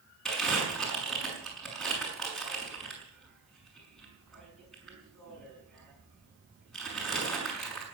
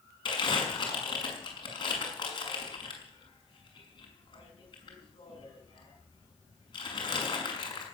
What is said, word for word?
(no speech)